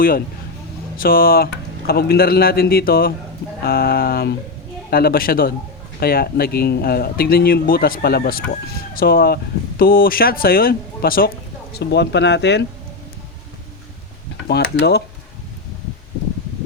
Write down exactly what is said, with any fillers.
yun. So kapag binaril natin dito, um, lalabas siya doon. Kaya naging uh, tignan niyo yung butas palabas po. So uh, two shots ayun, pasok. Subukan pa natin. Pangatlo.